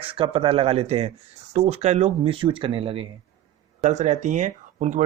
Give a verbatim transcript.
X का पता लगा लेते हैं, तो उसका लोग मिसयूज करने लगे हैं। गर्ल्स रहती हैं उनके